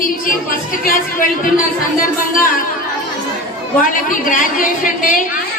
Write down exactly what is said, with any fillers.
first class కి వెళ్తున్న సందర్భంగా వాళ్ళకి గ్రాడ్యుయేషన్ డే